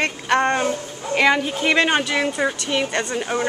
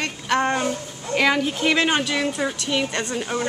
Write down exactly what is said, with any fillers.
Um, and he came in on June thirteenth as an owner.